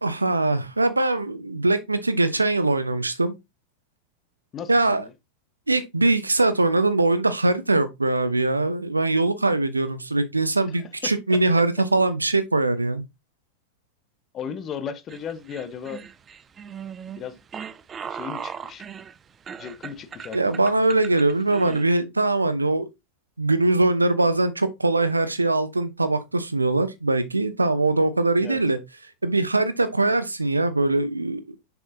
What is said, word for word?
Aha, ya ben Black Myth'i geçen yıl oynamıştım. Nasıl Ya sence? ilk bir iki saat oynadım da oyunda harita yok be abi ya. Ben yolu kaybediyorum sürekli. İnsan bir küçük mini harita falan bir şey koyar ya. Oyunu zorlaştıracağız diye acaba biraz şey mi çıkmış? Cıvkı mı çıkmış Ya artık? bana öyle geliyor. Bilmiyorum hani bir tamam hani o günümüz oyunları bazen çok kolay her şeyi altın tabakta sunuyorlar. Belki tamam o da o kadar iyi değil Evet. de. Ya bir harita koyarsın ya böyle